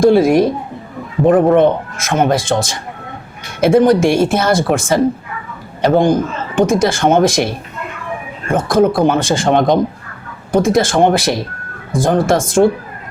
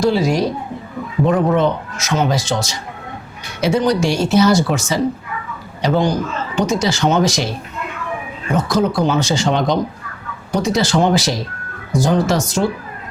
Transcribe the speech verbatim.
দলেরই বড় বড় সমাবেশ চলছে। এদের মধ্যে ইতিহাস গড়ছেন এবং প্রতিটা সমাবেশে লক্ষ লক্ষ মানুষের সমাগম, প্রতিটা সমাবেশে জনতার স্রোত